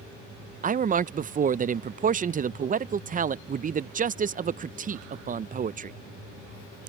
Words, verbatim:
I remarked before that in proportion to the poetical talent would be the justice of a critique upon poetry.